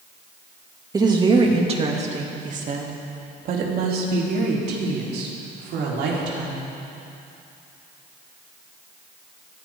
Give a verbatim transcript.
"It is very interesting," he said, "but it must be very tedious for a lifetime."